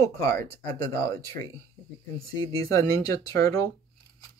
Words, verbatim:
cards at the Dollar Tree. If you can see, these are Ninja Turtle